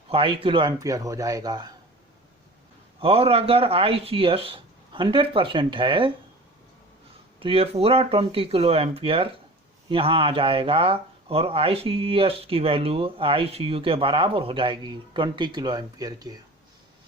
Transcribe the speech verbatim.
Five kilo ampere हो जाएगा। और अगर आई सी एस हंड्रेड परसेंट है तो ये पूरा ट्वेंटी किलो एम्पियर यहाँ आ जाएगा और आई सी एस की वैल्यू आई सी यू के बराबर हो जाएगी ट्वेंटी किलो एम्पियर के।